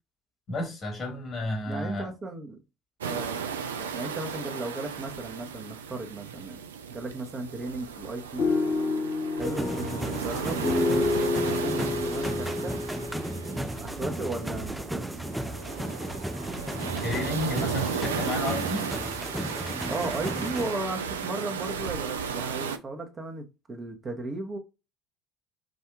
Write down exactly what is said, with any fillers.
بس عشان يعني انت آه، مثلا آه يعني انت مثلا جال- لو جالك مثلا مثلا نفترض مثلا جالك مثلا تريننج في الاي تي، حلو، هتجرب شغلانه جديده، هتوافق ولا مش هتوافق؟ تريننج مثلا في شركه معينه اي تي. اه اي تي، وهتتمرن برضه، وهيدفعوا لك تمن التدريب